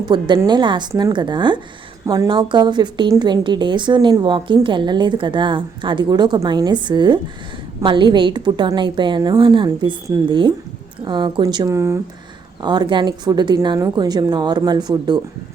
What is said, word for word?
పొద్దున్నే లేస్తున్నాను కదా, మొన్న ఒక ఫిఫ్టీన్ ట్వంటీ డేస్ నేను వాకింగ్కి వెళ్ళలేదు కదా, అది కూడా ఒక మైనస్. మళ్ళీ వెయిట్ పుట్ ఆన్ అయిపోయాను అని అనిపిస్తుంది. కొంచెం ఆర్గానిక్ ఫుడ్ తిన్నాను, కొంచెం నార్మల్ ఫుడ్